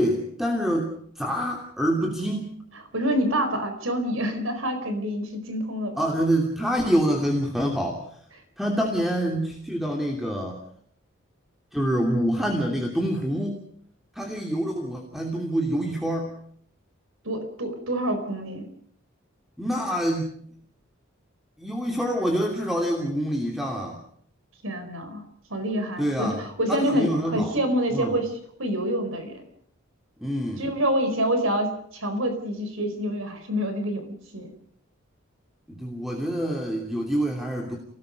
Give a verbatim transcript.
对，但是杂而不精。我说你爸爸教你，那他肯定是精通了吧？啊，对对，他游的很很好。他当年去到那个就是武汉的那个东湖，他可以游着武汉东湖游一圈儿。多多多少公里？那游一圈儿，我觉得至少得五公里以上啊。天呐，好厉害！对呀，我我现在他水平很很很羡慕好。那些会嗯会游泳的人。知不嗯，知道我以前我想要强迫自己去学习游泳，还是没有那个勇气。我觉得有机会还是多